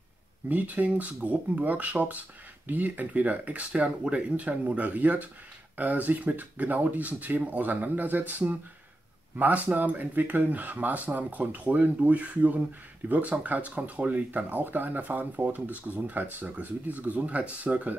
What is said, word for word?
Meetings, Gruppenworkshops, die entweder extern oder intern moderiert, äh, sich mit genau diesen Themen auseinandersetzen, Maßnahmen entwickeln, Maßnahmenkontrollen durchführen. Die Wirksamkeitskontrolle liegt dann auch da in der Verantwortung des Gesundheitszirkels. Wie diese Gesundheitszirkel